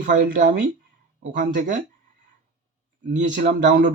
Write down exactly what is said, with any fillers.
ফাইলটা আমি ওখান থেকে নিয়েছিলাম ডাউনলোড